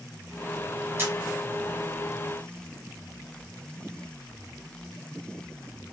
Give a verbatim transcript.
(no speech)